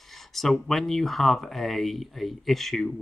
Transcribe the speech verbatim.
So when you have a, a issue